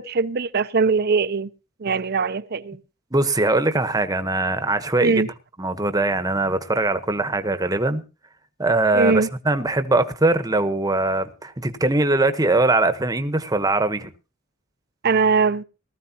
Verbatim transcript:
بتحب الافلام اللي هي ايه؟ يعني نوعيتها ايه؟ بصي هقول لك على حاجة. أنا عشوائي جدا امم. في الموضوع ده، يعني أنا بتفرج على كل حاجة غالبا. آه بس امم. مثلا بحب أكتر لو آه أنت بتتكلمي دلوقتي أول على أفلام إنجلش ولا عربي؟ انا